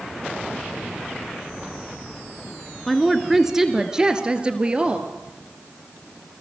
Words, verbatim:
My lord Prince did but jest, as did we all.